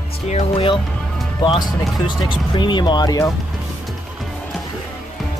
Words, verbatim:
Steering wheel, Boston Acoustics premium audio.